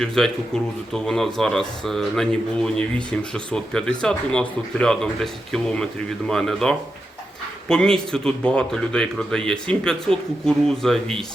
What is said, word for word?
Взяти кукурудзу, то вона зараз на Нібулоні вісім шістсот п'ятдесят, у нас тут рядом десять кілометрів від мене. Да? По місцю тут багато людей продає сім п'ятсот кукурудза, вісім.